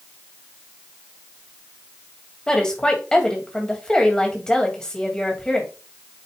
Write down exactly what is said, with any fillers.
That is quite evident from the fairy-like delicacy of your appearance.